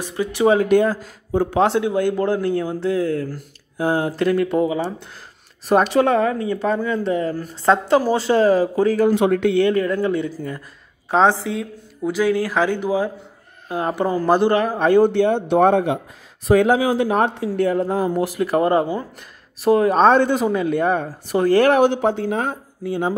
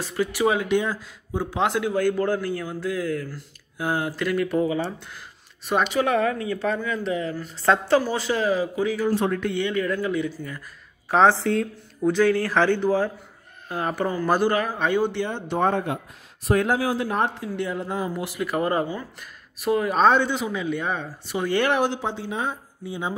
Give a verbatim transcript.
ஸ்பிரிச்சுவாலிட்டியாக ஒரு பாசிட்டிவ் வைபோடு நீங்கள் வந்து திரும்பி போகலாம். ஸோ ஆக்சுவலாக நீங்கள் பாருங்கள், இந்த சப்த மோட்ச குறிகள்னு சொல்லிட்டு ஏழு இடங்கள் இருக்குங்க. காசி, உஜ்ஜயினி, ஹரித்வார், அப்புறம் மதுரா, அயோத்தியா, துவாரகா. ஸோ எல்லாமே வந்து நார்த் இந்தியாவில் தான் மோஸ்ட்லி கவர் ஆகும். ஸோ ஆறு இது சொன்னேன் இல்லையா. ஸோ ஏழாவது பார்த்தீங்கன்னா நீங்கள் நம்ம